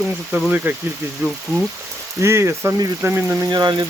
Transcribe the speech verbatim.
Тому що це велика кількість білку. І самі вітамінно-мінеральні